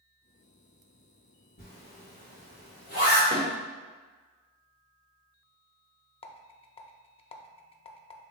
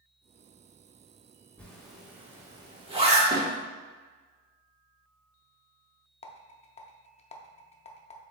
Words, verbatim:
(no speech)